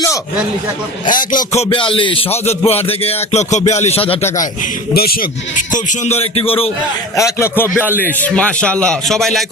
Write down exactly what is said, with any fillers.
এক লক্ষ বিয়াল্লিশ হযরতপুর হাট থেকে এক লক্ষ বিয়াল্লিশ হাজার টাকায়। দর্শক খুব সুন্দর একটি গরু, এক লক্ষ বিয়াল্লিশ, মাশাআল্লাহ। সবাই লাইক